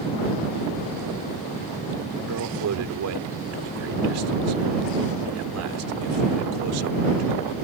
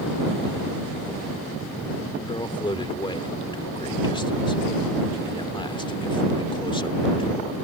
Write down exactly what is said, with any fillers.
barrel floated away a great distance, and at last he flew close up to